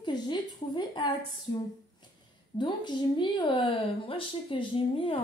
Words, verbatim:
que j'ai trouvé à Action. Donc j'ai mis, euh, moi je sais que j'ai mis